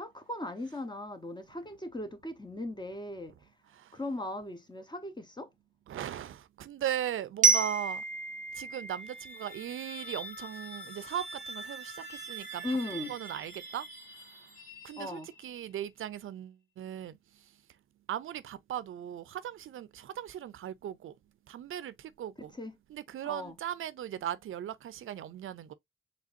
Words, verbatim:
"아 그건 아니잖아. 너네 사귄 지 그래도 꽤 됐는데 그런 마음이 있으면 사귀겠어?" 근데 뭔가 지금 남자친구가 일이 엄청 이제 사업 같은 걸 새로 시작했으니까 바쁜 음. 거는 알겠다? 근데 어. 솔직히 내 입장에서는 아무리 바빠도 화장실은 화장실은 갈 거고 담배를 필 거고 그치. 근데 그런 어. 짬에도 이제 나한테 연락할 시간이 없냐는 거.